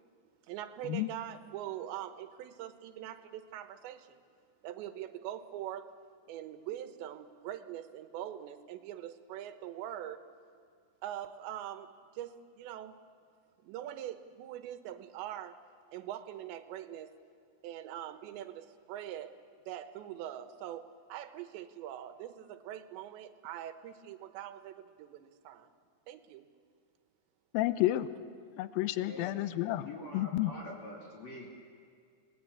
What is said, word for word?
And I pray that God will um, increase us even after this conversation, that we'll be able to go forth in wisdom, greatness, and boldness, and be able to spread the word of um, just, you know, knowing it, who it is that we are, and walking in that greatness, and um, being able to spread that through love. So I appreciate you all. This is a great moment. I appreciate what God was able to do in this time. Thank you. Thank you. I appreciate that as well. You are a part of us. We